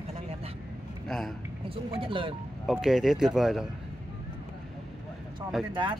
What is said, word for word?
khả năng em làm. À. Anh Dũng có nhận lời. Ok, thế tuyệt vời rồi. Cho nó lên đá